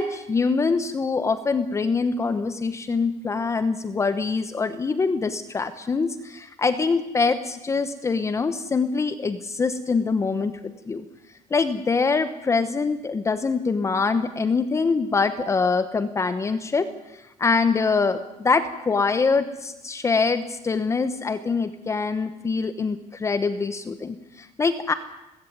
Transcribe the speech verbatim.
Humans who often bring in conversation, plans, worries, or even distractions. I think pets just, uh, you know, simply exist in the moment with you. Like their present doesn't demand anything but uh, companionship. And uh, that quiet, shared stillness, I think it can feel incredibly soothing. Like